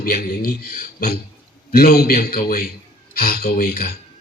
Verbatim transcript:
biang yangi ban long biang kawai ha kawai ka